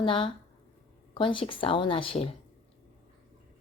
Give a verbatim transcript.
건식 사우나실